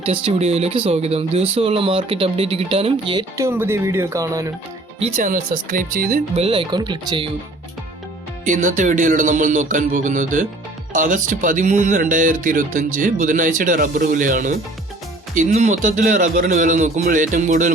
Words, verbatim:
Test വീഡിയോയിലേക്ക് സ്വാഗതം. ദിവസമുള്ള market update കിട്ടാനും ഏറ്റവും പുതിയ വീഡിയോ കാണാനും ഈ ചാനൽ സബ്സ്ക്രൈബ് ചെയ്ത് ബെൽ ഐക്കോൺ ക്ലിക്ക് ചെയ്യൂ. ഇന്നത്തെ വീഡിയോയിലൂടെ നമ്മൾ നോക്കാൻ പോകുന്നത് ആഗസ്റ്റ് പതിമൂന്ന് രണ്ടായിരത്തി ഇരുപത്തഞ്ച് ബുധനാഴ്ചയുടെ റബ്ബർ വിലയാണ്. ഇന്നും മൊത്തത്തിലെ റബ്ബറിന് വില നോക്കുമ്പോൾ ഏറ്റവും കൂടുതൽ